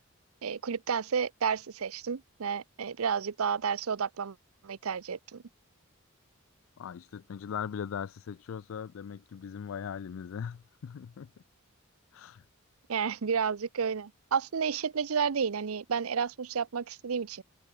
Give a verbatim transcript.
E, kulüptense dersi seçtim ve e, birazcık daha derse odaklanmayı tercih ettim. Aa, işletmeciler bile dersi seçiyorsa demek ki bizim vay halimize. Yani birazcık öyle. Aslında işletmeciler değil. Hani ben Erasmus yapmak istediğim için